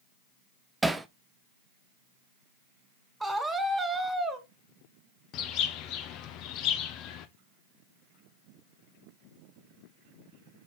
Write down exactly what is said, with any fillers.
(no speech)